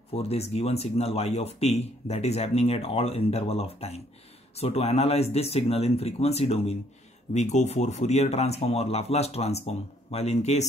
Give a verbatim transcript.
for this given signal y of t that is happening at all interval of time. So to analyze this signal in frequency domain, we go for Fourier transform or Laplace transform, while in case